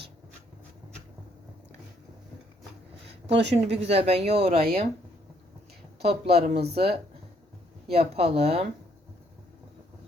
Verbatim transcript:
Bunu şimdi bir güzel ben yoğurayım. Toplarımızı yapalım.